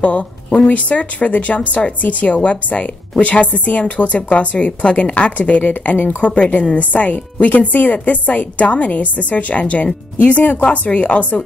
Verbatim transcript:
When we search for the Jumpstart C T O website, which has the C M Tooltip Glossary plugin activated and incorporated in the site, we can see that this site dominates the search engine, using a glossary also